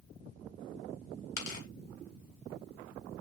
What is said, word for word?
(no speech)